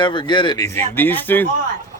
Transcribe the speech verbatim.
Never get anything. Yeah, these two?